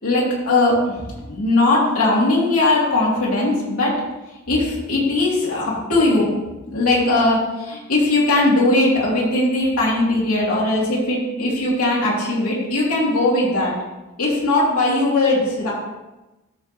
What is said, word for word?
like uh, not drowning your confidence, but if it is up to you, like uh, if you can do it within the time period, or else if it if you can achieve it, you can go with that. If not, why you will start?